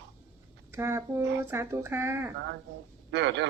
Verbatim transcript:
ค่ะปูสาธุค่ะเด้อเด้อ